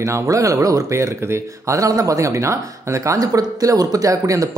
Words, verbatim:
நான் உலக அளவில் ஒரு பெயர் இருக்குது. அதனால தான் பார்த்தீங்க அப்படின்னா அந்த காஞ்சிபுரத்தில் உற்பத்தி ஆகக்கூடிய அந்த